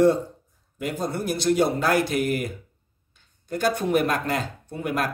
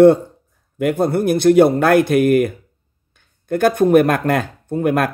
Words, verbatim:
Được. Về phần hướng dẫn sử dụng đây thì cái cách phun bề mặt nè, phun bề mặt